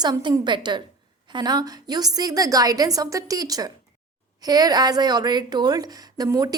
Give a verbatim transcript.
something better, है ना? You seek the guidance of the teacher. Here, as I already told, the motivation